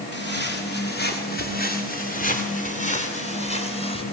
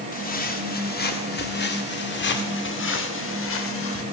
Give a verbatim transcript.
(no speech)